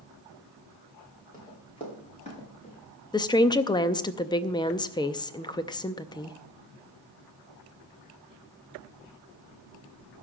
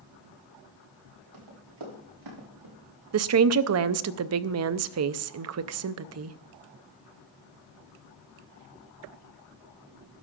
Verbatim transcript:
The stranger glanced at the big man's face in quick sympathy.